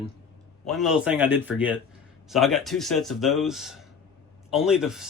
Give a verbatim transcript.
One little thing I did forget. So I got two sets of those. Only the